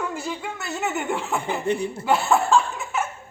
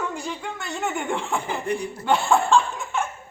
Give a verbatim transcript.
diyecektim de yine dedim. Dedin.